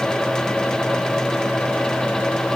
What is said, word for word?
(no speech)